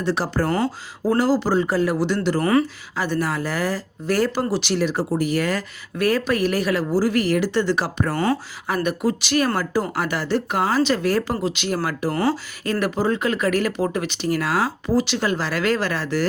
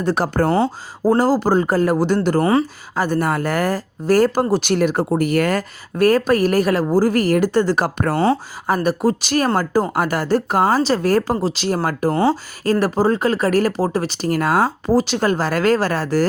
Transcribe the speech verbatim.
அதுக்கப்புறம் உணவுப் பொருட்களில் உதிர்ந்துடும். அதனால வேப்பங்குச்சியில் இருக்கக்கூடிய வேப்ப இலைகளை உருவி எடுத்ததுக்கப்புறம் அந்த குச்சியை மட்டும், அதாவது காஞ்ச வேப்பங்குச்சியை மட்டும் இந்த பொருட்களுக்கு அடியில் போட்டு வச்சிட்டிங்கன்னா பூச்சிகள் வரவே வராது.